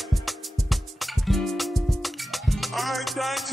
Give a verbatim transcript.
I